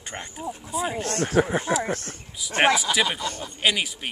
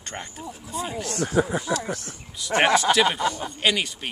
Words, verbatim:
attractive. Oh, of course. Of course. That's typical of any species.